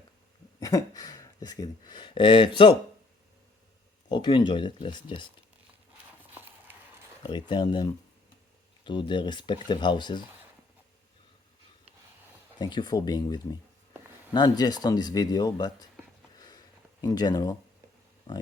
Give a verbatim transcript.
Just kidding. Uh, so, hope you enjoyed it. Let's just return them to their respective houses. Thank you for being with me. Not just on this video, but in general.